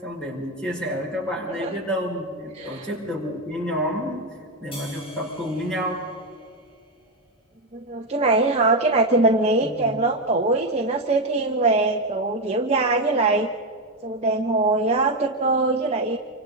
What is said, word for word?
xong để mình chia sẻ với các bạn đây, biết đâu tổ chức được một cái nhóm để mà được tập cùng với nhau. Cái này hả? Cái này thì mình nghĩ càng lớn tuổi thì nó sẽ thiên về độ dẻo dai với lại sự đàn hồi á, cho cơ với lại